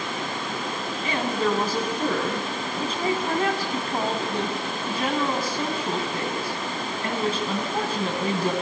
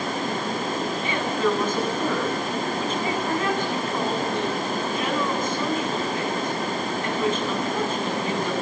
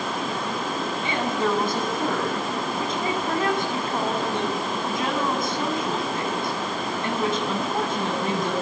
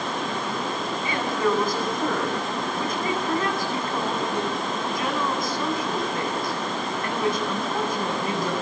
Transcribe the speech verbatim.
And there was a third, which may perhaps be called the general social phase, and which unfortunately does